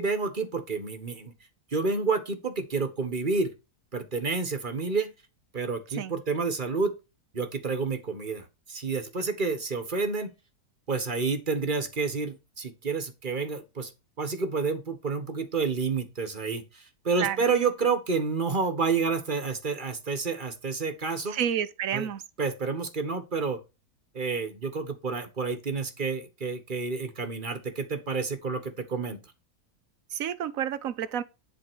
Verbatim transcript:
vengo aquí porque mi mi yo vengo aquí porque quiero convivir, pertenencia, familia, pero aquí Sí. por temas de salud, yo aquí traigo mi comida. Si después de que se ofenden, pues ahí tendrías que decir, si quieres que venga, pues ahora sí que pueden po poner un poquito de límites ahí. Pero Claro. espero, yo creo que no va a llegar hasta hasta hasta ese hasta ese caso, Sí, eh, esperemos. pues esperemos que no, pero, eh, yo creo que por ahí por ahí tienes que que que encaminarte, ¿qué te parece con lo que te comento? Sí, concuerdo completamente.